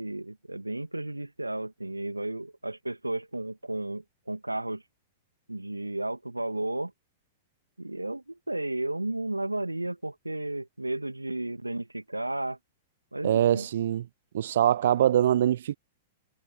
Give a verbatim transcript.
é bem prejudicial, assim. Aí vai as pessoas com, com, com carros de alto valor, e eu não sei, eu não levaria porque medo de danificar, mas É, assim, o sal acaba dando uma danificada.